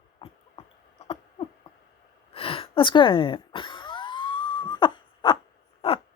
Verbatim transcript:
That's great.